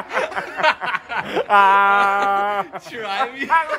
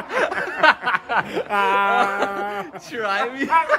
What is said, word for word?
啊！Try me.